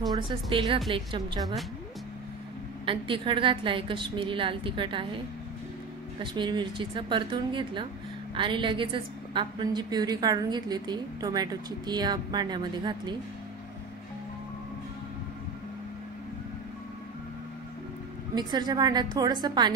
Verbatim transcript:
थोडंसं तेल घातलं एक चमचाभर आणि तिखट घातलं आहे, काश्मीरी लाल तिखट आहे, काश्मीरी मिरचीचं परतून घेतलं आणि लगेचच आपण जी प्युरी काढून घेतली ती टोमॅटोची ती या भांड्यामध्ये घातली मिक्सरच्या भांड्यात थोडंसं पाणी